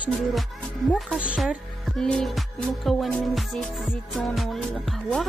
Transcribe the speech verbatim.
نديرو مقشر اللي مكون من الزيت الزيتون والقهوه.